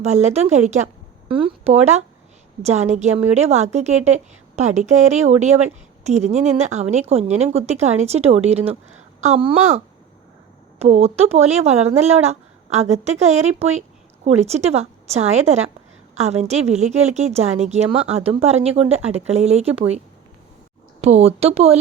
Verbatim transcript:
വല്ലതും കഴിക്കാം. പോടാ. ജാനകിയമ്മയുടെ വാക്ക് കേട്ട് പടി കയറി ഓടിയവൾ തിരിഞ്ഞു നിന്ന് അവനെ കൊഞ്ഞനും കുത്തി കാണിച്ചിട്ട് ഓടിയിരുന്നു. അമ്മ, പോത്തുപോലെ വളർന്നല്ലോടാ, അകത്ത് കയറിപ്പോയി കുളിച്ചിട്ട് വാ, ചായ തരാം. അവൻ്റെ വിളി കേൾക്കി ജാനകിയമ്മ അതും പറഞ്ഞുകൊണ്ട് അടുക്കളയിലേക്ക് പോയി. പോത്തുപോലെ